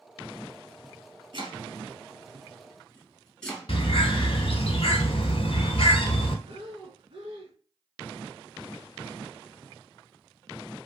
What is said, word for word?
(no speech)